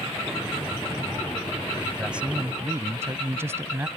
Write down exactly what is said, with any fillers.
That's the one bleeding. Take me just a minute.